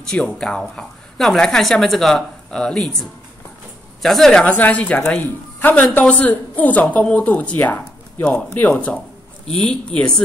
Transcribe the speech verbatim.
就高。好，那我们来看下面这个呃例子，假设有两个生态系甲跟乙，它们都是物种丰富度甲有六种，乙也是